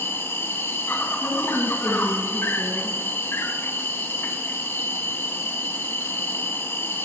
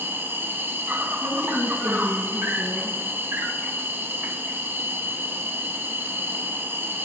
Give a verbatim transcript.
What do you say to teacher?